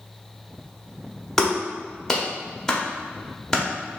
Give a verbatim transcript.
(no speech)